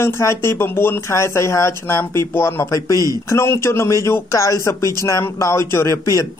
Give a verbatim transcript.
ថ្ងៃទី9ខែសីហាឆ្នាំពីរពាន់ម្ភៃពីរក្នុងជនមីយុเก้าสิบปีឆ្នាំដោយជរាពាត